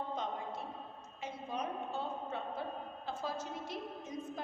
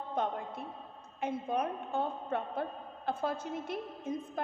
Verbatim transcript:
of poverty and want of proper opportunity inspire